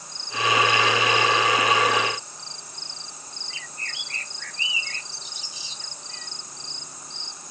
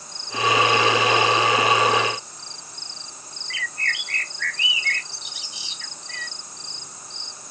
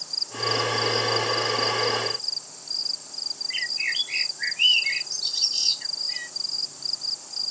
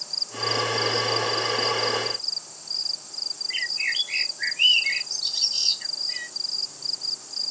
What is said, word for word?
(no speech)